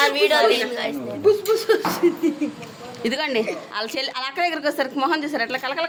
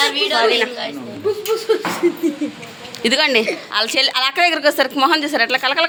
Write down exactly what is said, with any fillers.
ఇదిగోండి వాళ్ళ చెల్లి వాళ్ళ అక్క దగ్గరికి వస్తారు మొహం చూసారు అట్లా కలకల